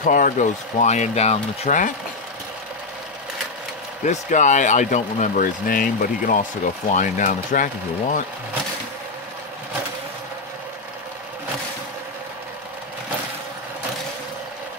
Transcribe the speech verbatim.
Car goes flying down the track. This guy, I don't remember his name, but he can also go flying down the track if you want.